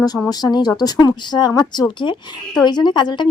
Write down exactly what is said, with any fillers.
কোনো সমস্যা নেই, যত সমস্যা আমার চোখে, তো ওই জন্য কাজলটা